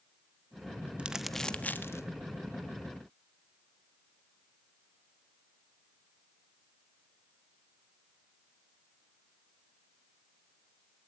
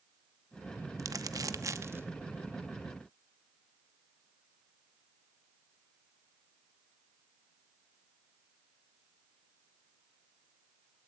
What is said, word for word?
(no speech)